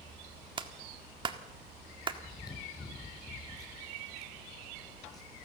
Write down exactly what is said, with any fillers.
(no speech)